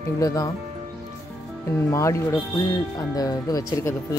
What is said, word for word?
இவ்வளோ தான் என் மாடியோட ஃபுல் அந்த இது வச்சுருக்கிறது ஃபுல்